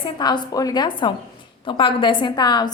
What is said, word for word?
centavos por ligação. Então, pago dez centavos,